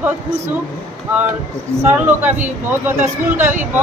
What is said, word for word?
बहुत खुश हूँ और सर लोग का भी बहुत बहुत स्कूल का भी बहुत